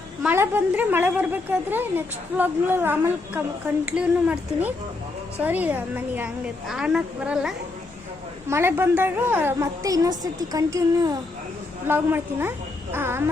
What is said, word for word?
ಮಳೆ ಬಂದರೆ ಮಳೆ ಬರಬೇಕಾದ್ರೆ ನೆಕ್ಸ್ಟ್ ವ್ಲಾಗ್ನಲ್ಲಿ ಆಮೇಲೆ ಕಂಟಿನ್ಯೂ ಮಾಡ್ತೀನಿ. ಸಾರಿ, ನನಗೆ ಹಂಗೆ ಆನಕ್ಕೆ ಬರಲ್ಲ. ಮಳೆ ಬಂದಾಗ ಮತ್ತೆ ಇನ್ನೊಂದು ಸತಿ ಕಂಟಿನ್ಯೂ ವ್ಲಾಗ್ ಮಾಡ್ತೀನಿ. ಆಮೇಲೆ